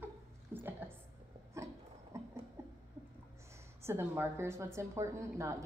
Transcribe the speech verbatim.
Yes. So the marker's what's important, not